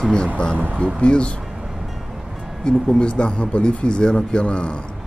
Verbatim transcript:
cimentaram aqui o piso e no começo da rampa ali fizeram aquela